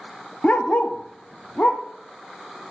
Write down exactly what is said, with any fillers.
(no speech)